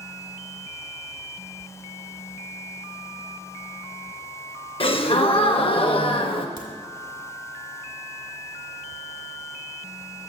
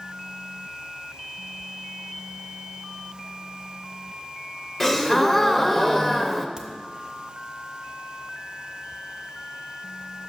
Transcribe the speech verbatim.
(no speech)